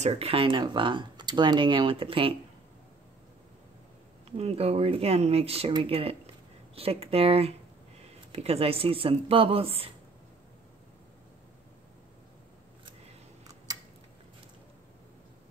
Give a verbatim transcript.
are kind of uh, blending in with the paint. I'm gonna go over it again, make sure we get it thick there, because I see some bubbles.